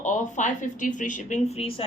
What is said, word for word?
of five fifty free shipping, free size.